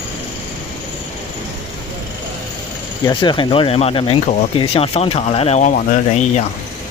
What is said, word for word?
也是很多人嘛，这门口跟像商场来来往往的人一样。